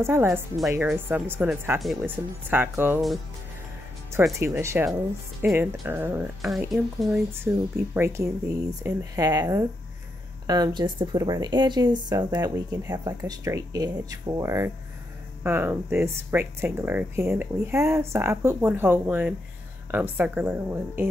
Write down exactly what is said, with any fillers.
This is our last layer, so I'm just going to top it with some taco tortilla shells, and uh, I am going to be breaking these in half um, just to put around the edges so that we can have like a straight edge for um, this rectangular pan that we have. So I put one whole one, um, circular one in